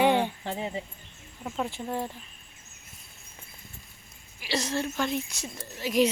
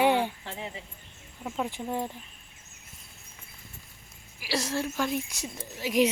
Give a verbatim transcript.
അതെ അതെ പറിച്ചോണ്ട് പോയാലോ പറിച്ചത്